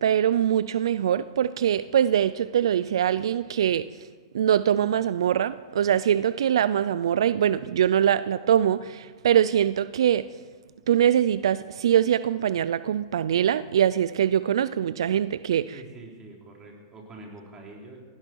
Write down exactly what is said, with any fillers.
pero mucho mejor porque pues de hecho te lo dice alguien que no toma mazamorra. O sea, siento que la mazamorra, y bueno, yo no la, la tomo, pero siento que tú necesitas sí o sí acompañarla con panela, y así es que yo conozco mucha gente que... Sí, sí, sí, correcto. O con el bocadillo.